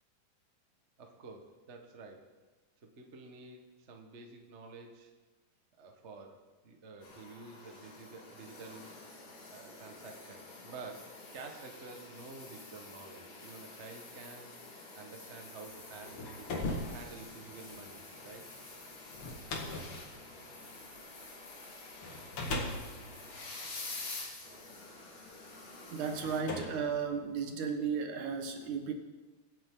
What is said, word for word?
Of course, that's right. So people need some basic knowledge uh, for uh, to use a digital digital uh, transaction. But cash requires no digital knowledge. Even a child can understand how to handle handle physical money, right? That's right. Um, digital be- has ubiquitous